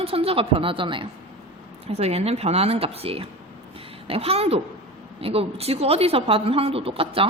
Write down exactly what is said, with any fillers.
천자가 변하잖아요. 그래서 얘는 변하는 값이에요. 네, 황도. 이거 지구 어디서 받은 황도 똑같죠?